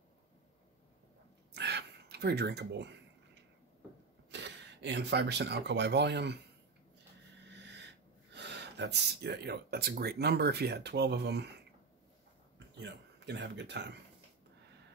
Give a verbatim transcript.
very drinkable. And five percent alcohol by volume. That's, you know, that's a great number. If you had twelve of them, you know, you're gonna have a good time.